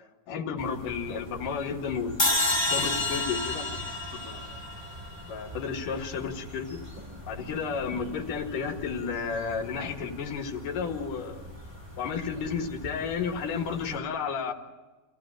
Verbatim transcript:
بحب البرمجه جدا والسايبر سكيورتي وكده. بدرس شويه في السايبر سكيورتي. بعد كده لما كبرت يعني اتجهت لناحيه البيزنس وكده، وعملت البيزنس بتاعي يعني، وحاليا برضو شغال على